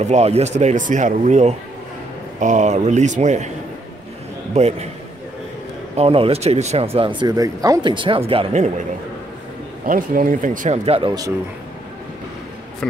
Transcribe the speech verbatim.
vlog yesterday to see how the real uh, release went, but I don't know. Let's check this Champs out and see if they. I don't think Champs got them anyway though. Honestly, I don't even think Champs got those shoes.